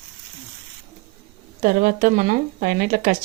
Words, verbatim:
తర్వాత మనం పైన ఇట్లా కట్